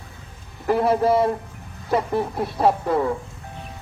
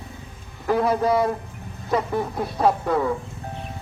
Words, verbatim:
দুই হাজার চব্বিশ খ্রিস্টাব্দ।